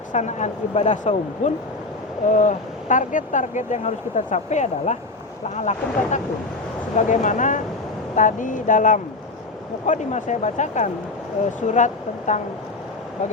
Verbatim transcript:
Pelaksanaan ibadah saugun, eh, target-target yang harus kita capai adalah la'alakum tattaqun. Sebagaimana tadi dalam muqaddimah saya bacakan eh, surat tentang